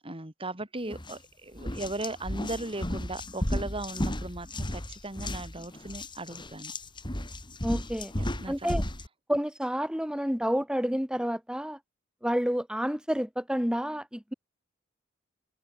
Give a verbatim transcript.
హ్మ్. కాబట్టి ఆహ్, ఎవరు అందరూ లేకుండా ఒకళ్ళుగా ఉన్నప్పుడు మాత్రం ఖచ్చితంగా నా డౌట్స్‌ని అడుగుతాను. ఓకే. నా అంటే సమ కొన్ని సార్లు మనం డౌట్ అడిగిన తర్వాత వాళ్ళు ఆన్సర్ ఇవ్వకుండా ఇగ్